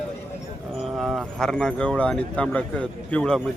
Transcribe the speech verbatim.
हरणा गवळा आणि तांबडा क पिवळामध्ये